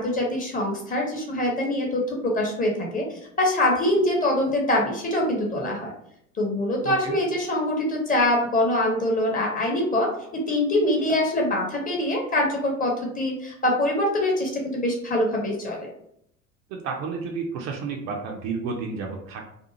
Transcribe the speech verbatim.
আন্তর্জাতিক সংস্থার যে সহায়তা নিয়ে তথ্য প্রকাশ হয়ে থাকে বা স্বাধীন যে তদন্তের দাবি সেটাও কিন্তু তোলা হয়। তো মূলত ওকে। আসলে এই যে সংগঠিত চাপ, গণ আন্দোলন আর আইনি পথ, এই তিনটি মিলিয়ে আসলে বাধা পেরিয়ে কার্যকর পদ্ধতি বা পরিবর্তনের চেষ্টা কিন্তু বেশ ভালোভাবেই চলে। তো তাহলে যদি প্রশাসনিক বাধা দীর্ঘদিন যাবৎ থাকে,